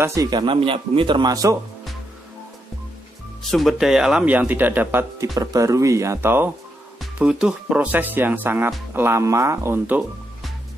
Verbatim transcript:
karena minyak bumi termasuk sumber daya alam yang tidak dapat diperbarui atau butuh proses yang sangat lama untuk